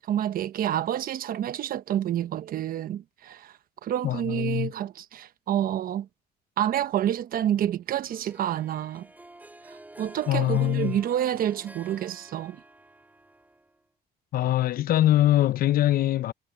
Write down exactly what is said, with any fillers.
정말 내게 아버지처럼 해 주셨던 분이거든. 그런 분이 아. 갑 어 암에 걸리셨다는 게 믿겨지지가 않아. 어떻게 그분을 아. 위로해야 될지 모르겠어. 아 일단은 굉장히